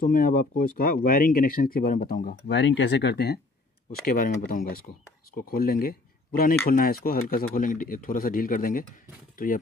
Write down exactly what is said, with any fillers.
तो मैं अब आपको इसका वायरिंग कनेक्शन के बारे में बताऊंगा, वायरिंग कैसे करते हैं उसके बारे में बताऊंगा। इसको इसको खोल लेंगे, पूरा नहीं खोलना है, इसको हल्का सा खोलेंगे, थोड़ा सा ढील कर देंगे तो ये